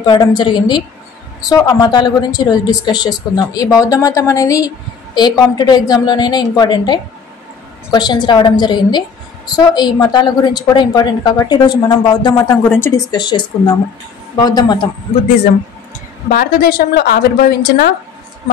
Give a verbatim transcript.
ఇవ్వడం జరిగింది. సో ఆ మతాల గురించి ఈరోజు డిస్కస్ చేసుకుందాం. ఈ బౌద్ధ మతం అనేది ఏ కాంపిటేటివ్ ఎగ్జామ్లోనైనా ఇంపార్టెంటే, క్వశ్చన్స్ రావడం జరిగింది. సో ఈ మతాల గురించి కూడా ఇంపార్టెంట్ కాబట్టి ఈరోజు మనం బౌద్ధ మతం గురించి డిస్కస్ చేసుకుందాము. బౌద్ధ మతం, బుద్ధిజం భారతదేశంలో ఆవిర్భవించిన